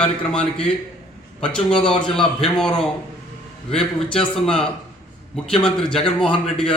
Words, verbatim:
కార్యక్రమానికి పశ్చిమ గోదావరి జిల్లా భీమవరం రేపు విచ్చేస్తున్న ముఖ్యమంత్రి జగన్మోహన్ రెడ్డి గారు